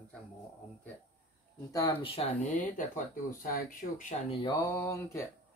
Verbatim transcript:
จังหมอองแกนตามชานีแต่พอตูสายชุกชานียองแก